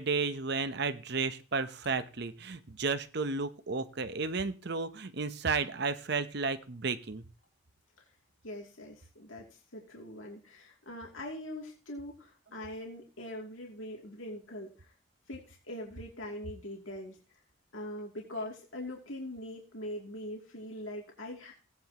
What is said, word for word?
Days when I dressed perfectly just to look okay. Even though inside I felt like breaking. Yes, yes, that's the true one. Uh, I used to iron every wi- wrinkle, fix every tiny details, uh, because a looking neat made me feel like I